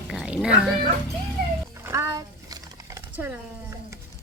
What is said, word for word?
Kain na. At, tara.